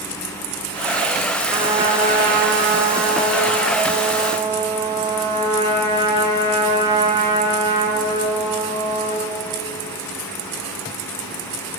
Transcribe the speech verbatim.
(no speech)